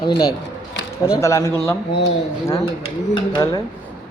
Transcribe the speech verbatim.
আমি নাই, তাহলে আমি করলাম। হ্যাঁ তাহলে